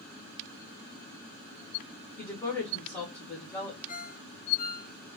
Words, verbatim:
He devoted himself to the development